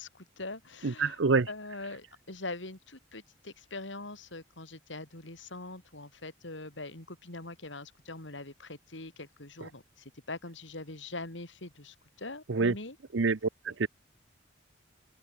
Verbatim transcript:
scooter. D'ac ouais. Heu, j'avais une toute petite expérience, heu, quand j'étais adolescente où en fait, heu, bah, une copine à moi qui avait un scooter me l'avait prêté quelques jours, donc c'était pas comme si j'avais jamais fait de scooter, Oui, mais mais bon, ça t'est